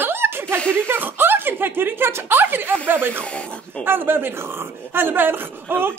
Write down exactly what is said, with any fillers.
kitty cat, kitty cat, oh, kitty cat, kitty cat, oh, kitty, and the bell, and the bell, and the bell, oh.